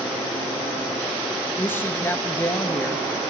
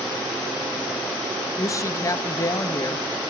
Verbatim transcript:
This should happen down here.